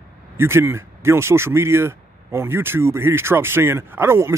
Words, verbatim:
You can get on social media, on YouTube, and hear these tropes saying, I don't want